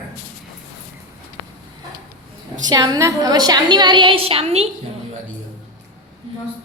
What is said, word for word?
શ્યામના હવે શ્યામની વારી આવી. શ્યામની